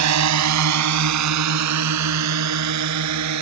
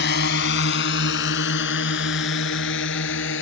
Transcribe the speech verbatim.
(no speech)